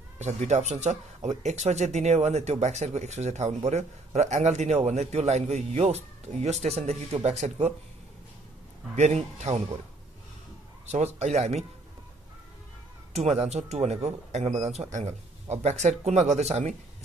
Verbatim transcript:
यसमा दुईटा अप्सन छ अब एक्सवाइजेड दिने हो भने त्यो ब्याक साइडको एक्सवाइजेड थाहा हुनु पर्यो र एंगल दिने हो भने त्यो लाइनको यो यो स्टेसन देखि त्यो ब्याक साइडको बेयरिङ थाहा हुनु पर्यो सपोज अहिले हामी टू मा जान्छौं टू भनेको एंगलमा जान्छौं एंगल अब ब्याक साइड कुनमा गर्दैछ हामी